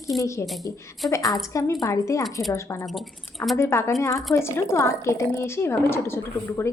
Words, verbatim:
কিনে খেয়ে থাকি। তবে আজকে আমি বাড়িতেই আখের রস বানাবো। আমাদের বাগানে আখ হয়েছিল, তো আখ কেটে নিয়ে এসে এভাবে ছোটো ছোটো টুকরো করে